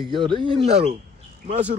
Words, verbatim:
yow dañuy naru Mansour